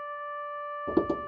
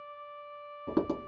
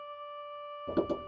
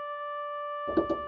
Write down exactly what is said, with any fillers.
(no speech)